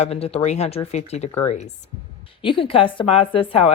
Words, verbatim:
to three hundred fifty degrees. You can customize this however